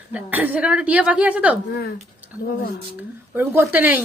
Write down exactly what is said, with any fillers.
সেখানে টিয়া পাখি আছে তো ওরকম করতে নেই।